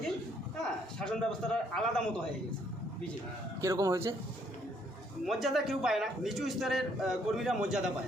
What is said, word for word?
হ্যাঁ শাসন ব্যবস্থাটা আলাদা মতো হয়ে গেছে বিজেপি। কীরকম হয়েছে? মর্যাদা কেউ পায় না, নিচু স্তরের কর্মীরা মর্যাদা পায়।